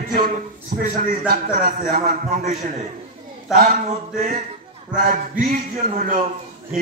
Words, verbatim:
একজন specialist doctor আছে আমার ফাউন্ডেশনে, তার মধ্যে প্রায় বিশ জন হলো